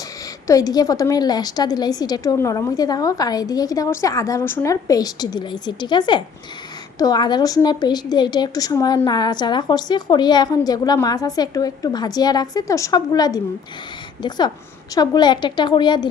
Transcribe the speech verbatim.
তো এইদিকে প্রথমে ল্যাসটা দিলাইছি, এটা একটু নরম হইতে থাকুক। আর এইদিকে কী করছে আদা রসুনের পেস্ট দিলাইছি, ঠিক আছে। তো আদা রসুনের পেস্ট দিয়ে এটা একটু সময় নাড়াচাড়া করছি, করিয়া এখন যেগুলো মাছ আছে একটু একটু ভাজিয়া রাখছি, তো সবগুলা দিম, দেখছো সবগুলো একটা একটা করিয়া